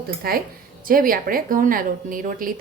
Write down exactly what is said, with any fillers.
થાય, જેવી આપણે ઘઉંના લોટની રોટલી